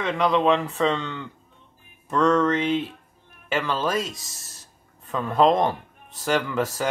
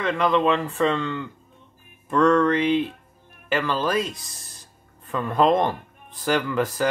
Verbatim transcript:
Another one from Brewery Emilies from Holland, seven percent.